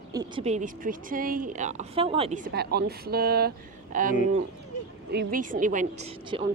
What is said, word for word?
to be this pretty. I felt like this about Honfleur. Um, mm. We recently went to